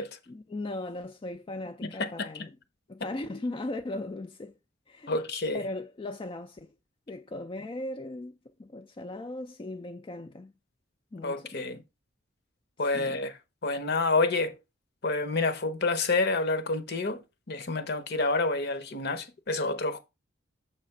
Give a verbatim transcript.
No, no soy fanática para, para nada de lo dulce, Ok, pero los salados sí. De comer eh, salados sí me encanta mucho. ok. Sí. Pues, pues nada, oye, pues mira, fue un placer hablar contigo. Y es que me tengo que ir ahora, voy al gimnasio. Eso, otro